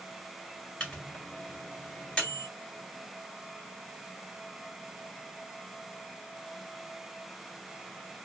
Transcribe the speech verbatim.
(no speech)